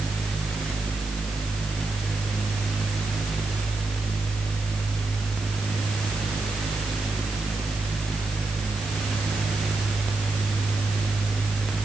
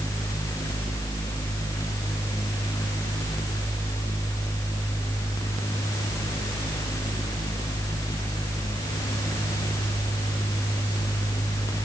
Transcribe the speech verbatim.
(no speech)